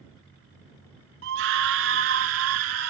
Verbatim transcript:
(no speech)